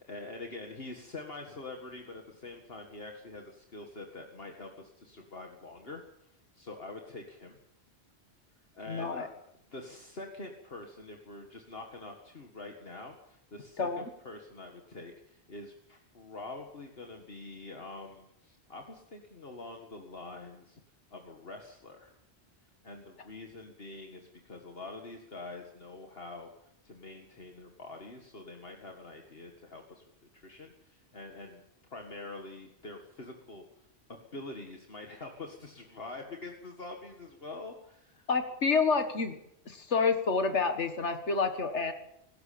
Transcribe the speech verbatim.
And again, he's semi-celebrity, but at the same time, he actually has a skill set that might help us to survive longer. So I would take him. And not. The second person, if we're just knocking off two right now, the second person I would take is probably going to be, um, I was thinking along the lines of a wrestler. And the reason being is because a lot of these guys know how to maintain their bodies, so they might have an idea to help us with nutrition, and, and primarily their physical abilities might help us to survive against the zombies as well. I feel like you've so thought about this, and I feel like your